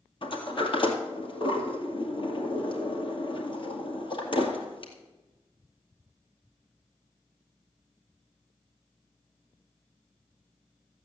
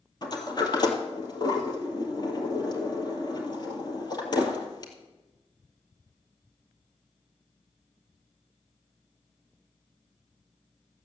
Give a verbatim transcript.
(no speech)